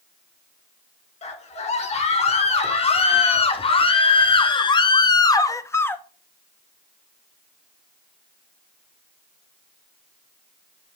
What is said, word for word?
(no speech)